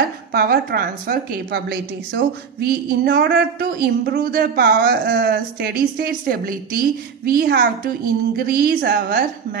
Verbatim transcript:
power transfer capability. So we, in order to improve the power uh, steady state stability, we have to increase our